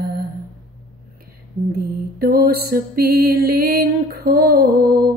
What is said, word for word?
Dito sa piling ko